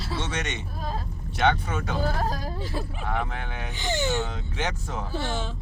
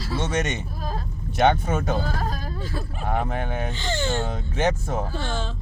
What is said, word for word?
blueberry, Jack fruit, ಆಮೇಲೆ grapes,